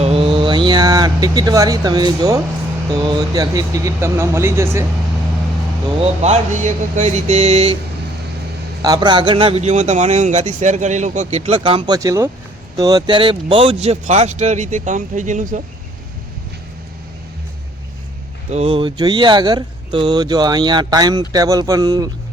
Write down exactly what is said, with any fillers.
તો અહીંયા ટિકિટવાળી તમે જો તો ત્યાંથી ટિકિટ તમને મળી જશે. તો બહાર જઈએ કે કઈ રીતે આપણા આગળના વિડીયોમાં તમારે અંગાથી શેર કરેલું કે કેટલા કામ પચેલું. તો અત્યારે બહુ જ ફાસ્ટ રીતે કામ થઈ ગયેલું છે. તો જોઈએ આગળ. તો જો અહીંયા ટાઈમ ટેબલ પણ